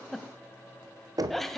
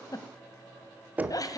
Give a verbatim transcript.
(no speech)